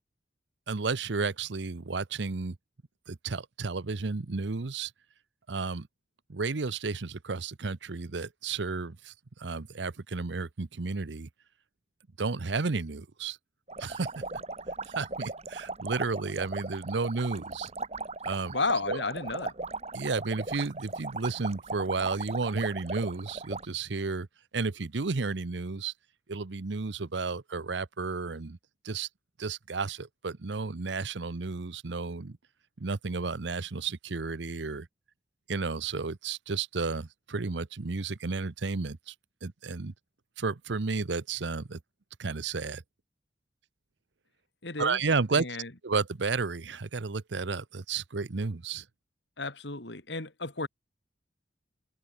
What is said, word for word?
unless you're actually watching the tel television news, um, radio stations across the country that serve, uh, the African American community don't have any news. I mean, literally, I mean, there's no news. Um Wow, I di I didn't know that. Yeah, I mean, if you if you listen for a while, you won't hear any news. You'll just hear and if you do hear any news, it'll be news about a rapper and just just gossip, but no national news, no nothing about national security or you know, so it's just, uh, pretty much music and entertainment, and and for for me, that's, uh, that's kinda sad. It But, uh, is, yeah, I'm glad you told and me about the battery. I gotta look that up. That's great news. Absolutely, and of cour